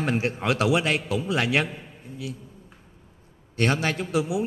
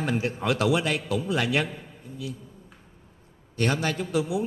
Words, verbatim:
mình hội tụ ở đây cũng là nhân. Thì hôm nay chúng tôi muốn